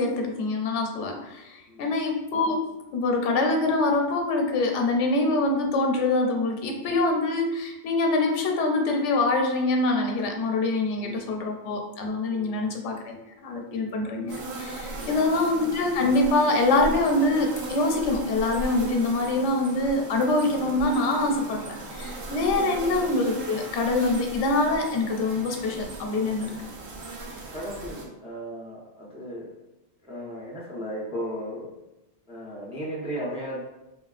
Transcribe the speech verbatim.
சேர்த்துருக்கீங்கன்னு நான் சொல்லுவேன். ஏன்னா இப்போ இப்போ ஒரு கடலுங்கிற வரப்போ உங்களுக்கு அந்த நினைவு வந்து தோன்றுது. அது உங்களுக்கு இப்பயும் வந்து நீங்க அந்த நிமிஷத்த வந்து திருப்பி வாழ்றீங்கன்னு நான் நெனைக்கிறேன். மறுபடியும் நீங்க என்கிட்ட சொல்றப்போ, அத வந்து நீங்க நெனச்சு பார்க்குறீங்க. அத ஃபீல் பண்றீங்க. இதெல்லாம் வந்துட்டு கண்டிப்பா எல்லாருமே வந்து யோசிக்கணும். எல்லாருமே வந்துட்டு இந்த மாரிலாம் வந்து அனுபவிக்கணும்னு தான் நான் ஆசைப்படுறேன். வேற என்ன உங்களுக்கு கடல் வந்து இதனால எனக்கு அது ரொம்ப ஸ்பெஷல் அப்படின்னு என்ன இருக்கு? கடல் அ அது அ என்ன சொல்ல இப்போ அ நீரின்றி அமையாது